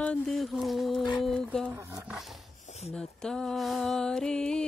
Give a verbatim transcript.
चांद होगा न तारे